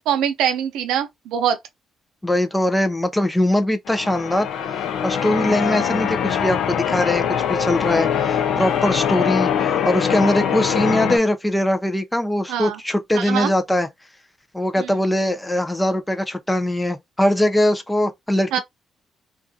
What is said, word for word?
Comic timing थी ना बहुत। वही तो हो रहा है, मतलब ह्यूमर भी इतना शानदार। और स्टोरी लाइन में ऐसा नहीं कि कुछ भी आपको दिखा रहे हैं, कुछ भी चल रहा है, प्रॉपर स्टोरी। और उसके अंदर एक वो सीन याद है हेरा फेरी हेरा फेरी का, वो उसको हाँ छुट्टे हाँ देने हाँ। जाता है। वो कहता हम्म। बोले "अ, हजार रुपए का छुट्टा नहीं है"। हर जगह उसको लड़की हाँ